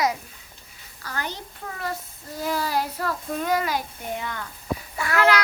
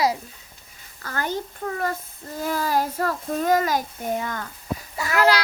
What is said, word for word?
아이플러스에서 공연할 때야. 사랑.